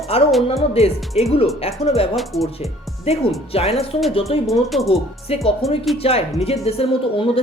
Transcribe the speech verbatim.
আরও অন্যান্য দেশ এগুলো এখনও ব্যবহার করছে। দেখুন, চায়নার সঙ্গে যতই বন্ধুত্ব হোক, সে কখনোই কি চায় নিজের দেশের মতো অন্য